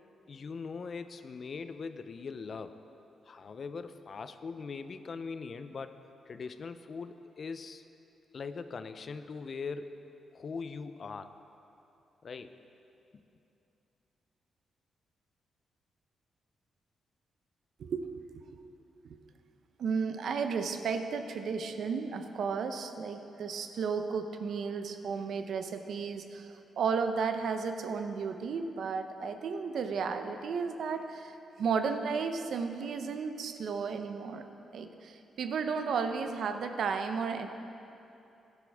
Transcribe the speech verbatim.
You know it's made with real love. However, fast food may be convenient, but traditional food is like a connection to where who you are, right? Mm, I respect the tradition, of course, like the slow cooked meals, homemade recipes, all of that has its own beauty. But I think the reality is that modern life simply isn't slow anymore. Like, people don't always have the time or